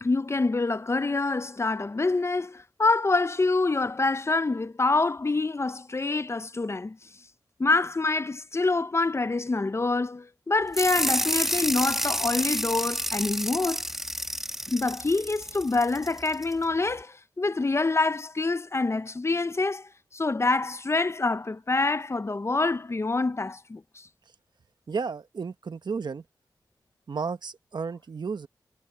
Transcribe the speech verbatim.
You can build a career, start a business, or pursue your passion without being a straight a student. Marks might still open traditional doors, but they are definitely not the only door anymore. The key is to balance academic knowledge with real life skills and experiences so that students are prepared for the world beyond textbooks. Yeah, in conclusion, marks aren't useless.